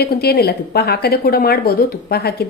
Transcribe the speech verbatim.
ಕುಂತ ಏನಿಲ್ಲ ತುಪ್ಪ ಹಾಕದೆ ಕೂಡ ಮಾಡಬಹುದು. ತುಪ್ಪ ಹಾಕಿದ್ರೆ